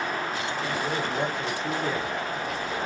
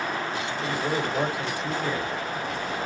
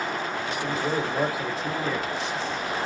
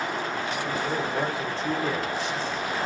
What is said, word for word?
See, what is marks on the two games?